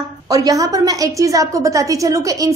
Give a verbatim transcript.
और यहाँ पर मैं एक चीज आपको बताती चलूं कि इन